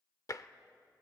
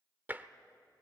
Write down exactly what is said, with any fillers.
(no speech)